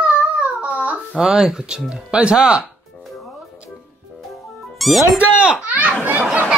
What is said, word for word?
아이고 참나. 빨리 자. 왜 안 자?